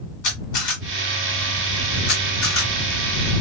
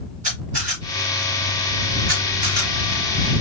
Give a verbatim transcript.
(no speech)